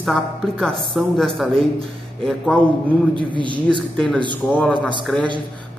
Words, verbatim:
a aplicação desta lei, é, qual o número de vigias que tem nas escolas, nas creches,